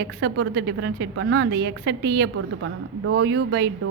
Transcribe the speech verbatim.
எக்ஸை பொறுத்து டிஃப்ரென்ஷியேட் பண்ணணும். அந்த எக்ஸை டீயை பொறுத்து பண்ணணும். To you by to